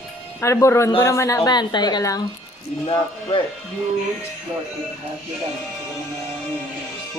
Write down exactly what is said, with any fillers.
Arboron ko naman na, bantay ka lang. Inakwe.